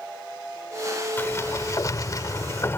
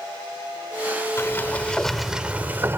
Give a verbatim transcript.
(no speech)